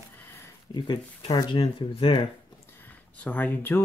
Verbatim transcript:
you could charge it in through there. So how you do